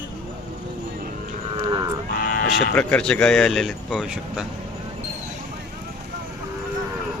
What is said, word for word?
अशा प्रकारच्या गायी आलेल्या आहेत, पाहू शकता.